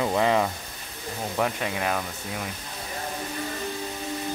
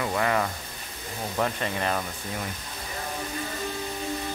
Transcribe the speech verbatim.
Oh wow, a whole bunch hanging out on the ceiling.